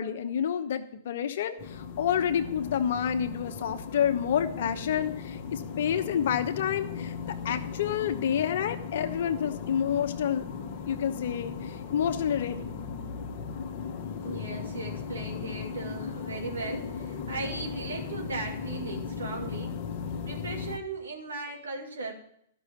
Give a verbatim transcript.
And you know that preparation already puts the mind into a softer, more passion space, and by the time the actual day arrives, everyone feels emotional, you can say emotionally ready. Yes, you explained it uh, very well. I relate to that feeling strongly. Preparation in my culture